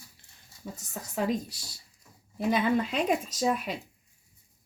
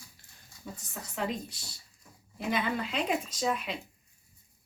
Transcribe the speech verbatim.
ما تستخسريش. هنا اهم حاجه تحشيها حلو.